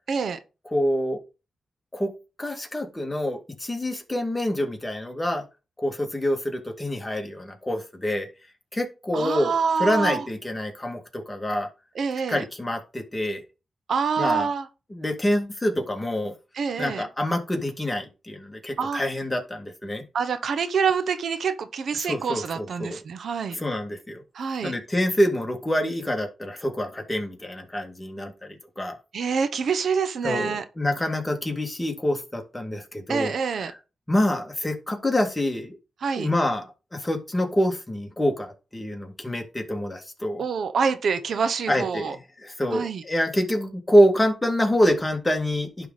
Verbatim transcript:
ええ。こう、国家資格の一次試験免除みたいのが、こう卒業すると手に入るようなコースで、結構取らないとああ。いけない科目とかがええしっかりええ。決まってて、まあ、ああ。で、点数とかも、ええなんかええ。甘くできないっていうので、結構大あ。変だったんですね。あ、じゃあカリキュラム的に結構厳しいそうそうコースだっそうそう。たんですね。はい。そうなんですよ。なんではい。点数もろく割以下だったら即は加点みたいな感じになったりとか。へえ、厳しいですね。そう、なかなか厳しいコースだったんですけええど、ええ。まあ、せっかくだし、はい。まあ、そっちのコースに行こうかっていうのを決めて、友達と。おお、あえて険しいあえて、方を。はそう。い。いや、結局こう簡単な方で簡単にい